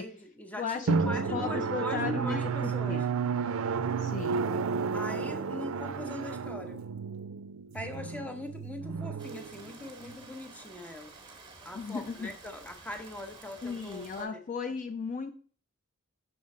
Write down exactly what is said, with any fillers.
E já eu acho que mais os ovos voltaram mais pessoas. Sim. Aí, na conclusão da história. Aí eu achei ela muito, muito fofinha, assim, muito, muito bonitinha ela. A forma, né, a carinhosa que ela tentou. Sim, ela foi muito